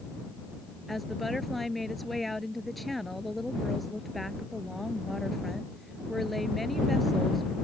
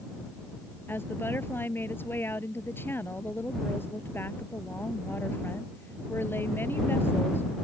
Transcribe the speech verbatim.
As the butterfly made its way out into the channel, the little girls looked back at the long waterfront, where lay many vessels